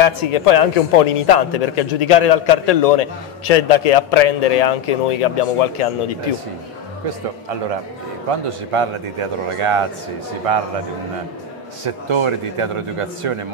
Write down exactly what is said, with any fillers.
Ragazzi, che poi è anche un po' limitante, perché a giudicare dal cartellone c'è da che apprendere anche noi che abbiamo qualche anno di più. Eh sì. Questo, allora, quando si parla di teatro ragazzi, si parla di un settore di teatro educazione